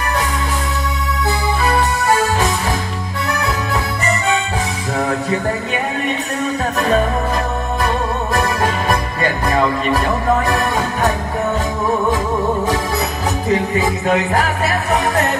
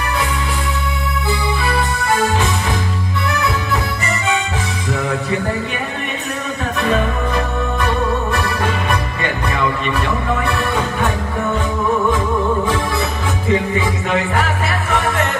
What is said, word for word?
Giờ chia tay nhé luyến lưu thật lâu, hẹn nhau nhìn nhau nói thành câu, thuyền tình rời xa sẽ trôi về